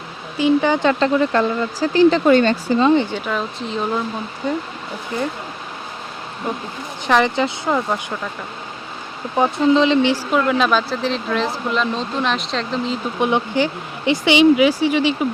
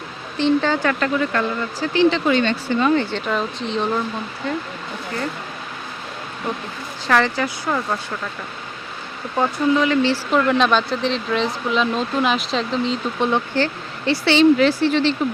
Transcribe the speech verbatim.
তিনটা চারটা করে কালার আছে, তিনটা করে ম্যাক্সিমাম। এই যে এটা হচ্ছে ইয়েলোর মধ্যে। ওকে ওকে সাড়ে চারশো আর পাঁচশো টাকা। তো পছন্দ হলে মিস করবেন না বাচ্চাদের এই ড্রেসগুলো, নতুন আসছে একদম ঈদ উপলক্ষে। এই সেম ড্রেসই যদি একটু